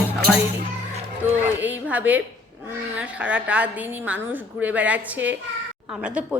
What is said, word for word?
সবারই। তো এইভাবে সারাটা দিনই মানুষ ঘুরে বেড়াচ্ছে। আমরা তো